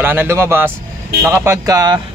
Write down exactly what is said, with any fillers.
wala nang lumabas na kapag ka